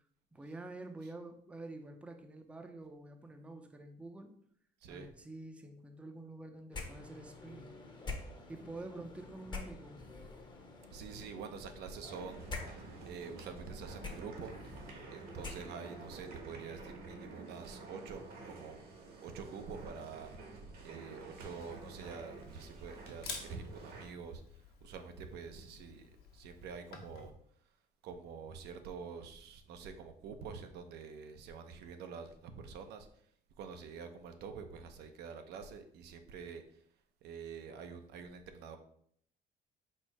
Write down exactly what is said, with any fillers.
Voy a ver, voy a averiguar por aquí en el barrio, voy a ponerme a buscar en Google, sí. A ver si, si encuentro algún lugar donde pueda hacer spinning. Y puedo de pronto ir con un amigo. Sí, sí, bueno, esas clases son, eh, usualmente se hacen en grupo, entonces hay, no sé, te podría decir mínimo unas ocho, como ocho grupos para, eh, ocho, no sé, ya, si puedes, ya si quieres ir con amigos, usualmente pues sí, siempre hay como, como ciertos, no sé, como cupos en donde se van inscribiendo las, las personas, y cuando se llega como al tope, pues hasta ahí queda la clase, y siempre eh, hay, un, hay un entrenador